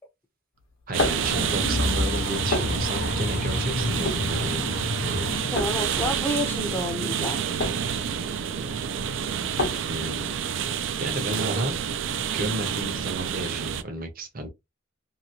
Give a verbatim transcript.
Hayal içinde doksanlarda bir yetişiyorsan gene göreceksin canım. Tamam, asla bu yaşında olmayacak. Yani ben ona görmediğim zaman yaşayıp ölmek isterdim.